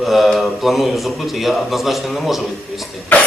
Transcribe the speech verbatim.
Планую зробити, я однозначно не можу відповісти.